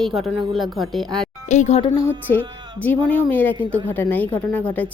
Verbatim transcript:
এই ঘটনাগুলো ঘটে। আর এই ঘটনা হচ্ছে জীবনেও মেয়েরা কিন্তু ঘটে না, এই ঘটনা ঘটে